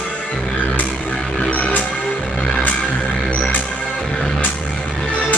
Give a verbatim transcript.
(no speech)